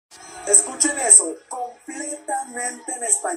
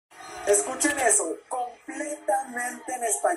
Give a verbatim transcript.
Escuchen eso, completamente en español.